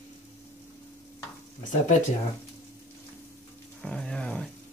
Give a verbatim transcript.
Fatha be' 'di o? O iawn.